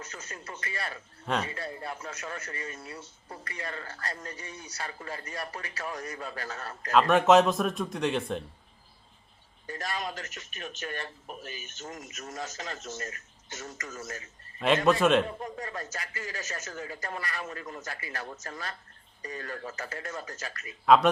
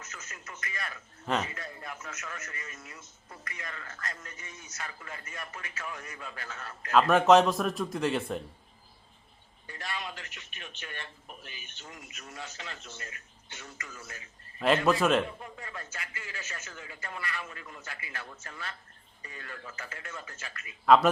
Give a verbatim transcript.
Outsourcing প্রক্রিয়ার এটা এটা আপনার সরাসরি ওই নিয়োগ প্রক্রিয়ার এমনি যেই সার্কুলার দিয়া পরীক্ষা হয় এইভাবে না। আপনারা কয় বছরের চুক্তিতে গেছেন? এটা আমাদের চুক্তি হচ্ছে এক এই জুন জুন আছে না জুনের জুন টু জুনের এক বছরের ভাই চাকরি। এটা শেষ হয়ে যায়, এটা তেমন আহামরি কোনো চাকরি না, বুঝছেন না? এই হলো কথা, পেটে ভাতে চাকরি।